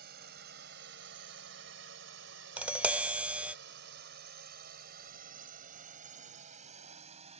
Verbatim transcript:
(no speech)